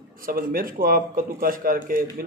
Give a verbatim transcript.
शब्द मिर्च को आप कद्दूकस करके